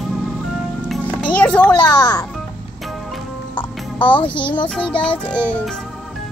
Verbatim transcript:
And here's Olaf. All he mostly does is